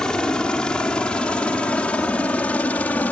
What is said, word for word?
(no speech)